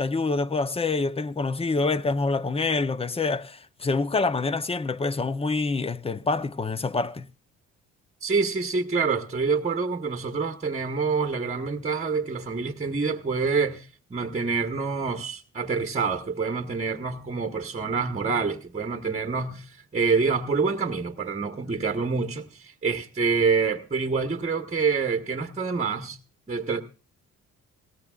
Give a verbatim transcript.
te ayudo, ¿qué puedo hacer? Yo tengo un conocido, vente, vamos a hablar con él, lo que sea. Se busca la manera siempre, pues somos muy este, empáticos en esa parte. Sí, sí, sí, claro, estoy de acuerdo con que nosotros tenemos la gran ventaja de que la familia extendida puede mantenernos aterrizados, que puede mantenernos como personas morales, que puede mantenernos, eh, digamos, por el buen camino, para no complicarlo mucho. Este, pero igual yo creo que, que no está de más de tra-